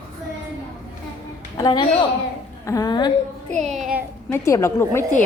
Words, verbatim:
อะไรนะลูกอ่าไม่เจ็บหรอกลูกไม่เจ็บ